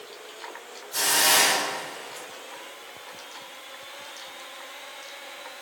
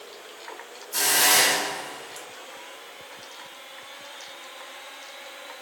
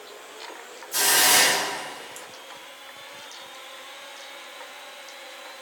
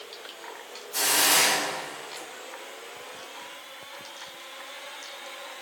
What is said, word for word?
(no speech)